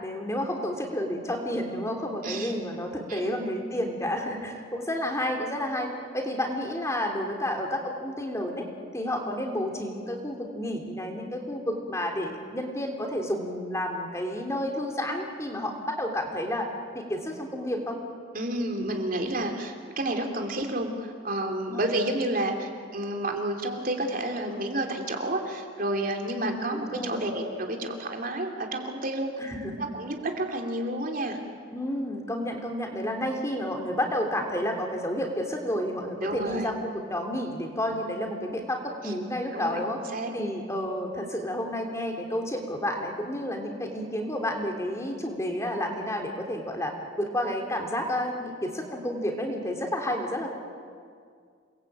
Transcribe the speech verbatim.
Nếu nếu mà không tổ chức được để cho tiền, đúng không? Không có cái gì mà nó thực tế bằng đến tiền cả. Cũng rất là hay, cũng rất là hay. Vậy thì bạn nghĩ là đối với cả ở các công ty lớn ấy, thì họ có nên bố trí những cái khu vực nghỉ này, những cái khu vực mà để nhân viên có thể dùng làm cái nơi thư giãn khi mà họ bắt đầu cảm thấy là bị kiệt sức trong công việc không? Ừm, mình nghĩ là cái này rất cần thiết luôn. Ờ, bởi vì giống như là, ừm, mọi người trong công ty có thể là nghỉ ngơi tại chỗ á, rồi, à, nhưng mà có một cái chỗ đẹp, rồi cái chỗ thoải mái ở trong công ty luôn, nó cũng giúp ích rất là nhiều luôn á nha. Ừm, công nhận, công nhận. Đấy là ngay khi mà mọi người bắt đầu cảm thấy là có cái dấu hiệu kiệt sức rồi thì mọi người có Đúng thể đi ra rồi, khu vực đó nghỉ để coi như đấy là một cái biện pháp cấp cứu ngay lúc đúng đó, rồi, đúng không? chính xác. Thì, ờ, thật sự là hôm nay nghe cái câu chuyện của bạn này, cũng như là những cái ý kiến của bạn về cái chủ đề là làm thế nào để có thể, gọi là, vượt qua cái cảm giác, a, bị kiệt sức trong công việc ấy, mình thấy rất là hay và rất là